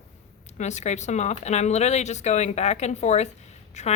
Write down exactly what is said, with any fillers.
I'm gonna scrape some off, and I'm literally just going back and forth trying